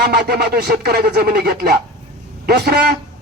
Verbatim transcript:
माध्यमातून शेतकऱ्याच्या जमिनी घेतल्या. दुसरं